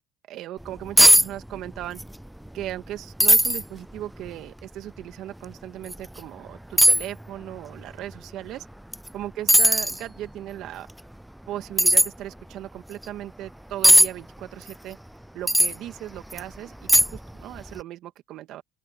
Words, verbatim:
eh, o como que muchas personas comentaban que aunque es, no es un dispositivo que estés utilizando constantemente como tu teléfono o las redes sociales, como que esta gadget tiene la posibilidad de estar escuchando completamente todo el día veinticuatro siete lo que dices, lo que haces y que justo, ¿no? Hace lo mismo que comentaba.